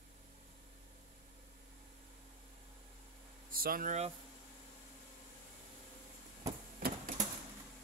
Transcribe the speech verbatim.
Sunroof.